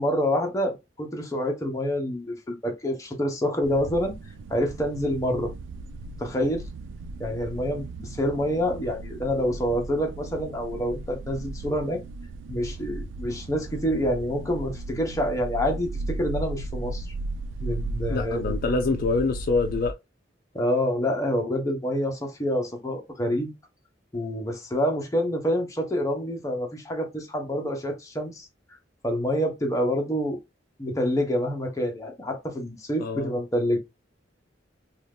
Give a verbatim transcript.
مرة واحدة كتر سرعة المية اللي في المكان في الشاطئ الصخري ده مثلا، عرفت أنزل مرة. تخيل. يعني المية، بس هي المية يعني أنا لو صورت لك مثلا أو لو أنت تنزل صورة هناك، مش مش ناس كتير يعني ممكن ما تفتكرش، يعني عادي تفتكر إن أنا مش في مصر. من لا ده انت لازم توريني الصور دي بقى. آه لا، هو بجد المية صافية صفاء غريب. وبس بقى المشكلة إن فاهم شاطئ رملي، فما فيش حاجة بتسحب برضه أشعة الشمس، فالمية بتبقى برضه متلجة مهما كان، يعني حتى في الصيف اه بتبقى متلجة.